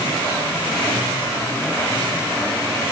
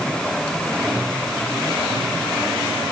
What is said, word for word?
(no speech)